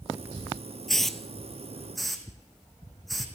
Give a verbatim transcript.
(no speech)